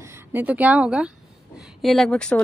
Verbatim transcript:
नहीं तो क्या होगा, ये लगभग सोलह